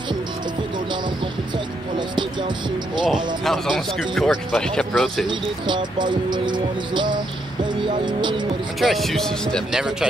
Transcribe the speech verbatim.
Oh, that was almost good cork, but I kept rotating. I'm trying to shoot some stuff. Never tried.